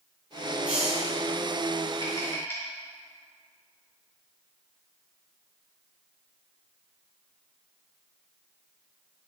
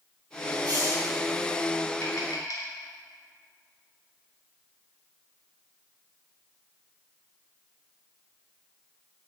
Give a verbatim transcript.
(no speech)